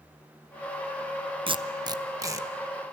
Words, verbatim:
(no speech)